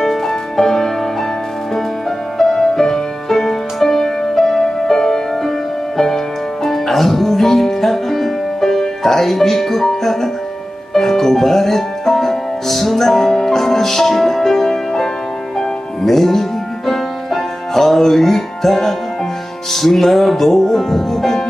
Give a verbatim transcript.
Ahulita taibikoから運ばれた砂嵐が目に入った砂ぼう